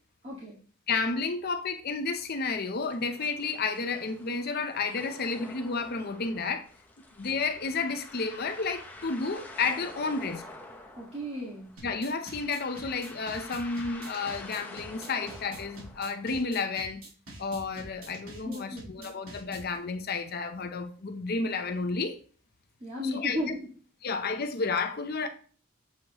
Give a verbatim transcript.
Okay. Gambling topic in this scenario, definitely either an influencer or either a celebrity who are promoting that, there is a disclaimer like to do at your own risk. Okay. Yeah, you have seen that also, like uh, some uh, gambling site that is uh, Dream Eleven, or uh, I don't know much Mhm. more about the ba- gambling sites. I have heard of Dream Eleven only. Yeah, So me I guess, too. yeah, I guess Virat Kohli or